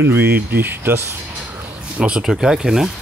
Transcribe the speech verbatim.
Wie ich das aus der Türkei kenne.